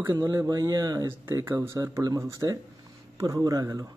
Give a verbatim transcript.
que no le vaya a este, causar problemas a usted, por favor hágalo.